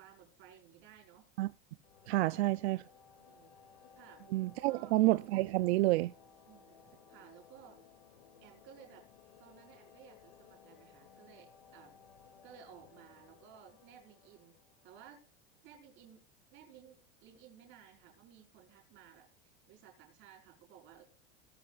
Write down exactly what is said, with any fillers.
ปลาหมดไฟอย่างนี้ได้เนาะอะค่ะใช่ๆค่ะค่ะอืมใช่มันหมดไฟคำนี้เลยอืมค่ะแล้วก็แอมก็เลยแบบตอนนั้นน่ะแอมก็อยากจะสมัครงานทหารก็เลยอ่าก็เลยออกมาแล้วก็แนบ ลิงก์อิน แต่ว่าแนบ ลิงก์อิน แนบลิงก์ ลิงก์อิน ไม่นานค่ะก็มีคนทักมาแบบบริษัทต่างชาติค่ะเขาบอกว่า